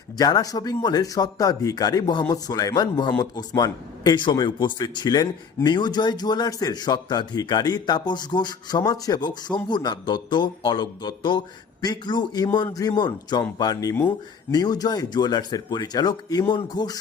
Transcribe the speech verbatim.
জারা shopping মলের স্বত্বাধিকারী মোহাম্মদ সুলাইমান মোহাম্মদ ওসমান। এই সময় উপস্থিত ছিলেন নিউ জয় জুয়েলার্সের স্বত্বাধিকারী তাপস ঘোষ, সমাজসেবক শম্ভুনাথ দত্ত, অলোক দত্ত, পিকলু, ইমন, রিমন, চম্পা, নিমু, নিউ জয় জুয়েলার্সের পরিচালক ইমন ঘোষ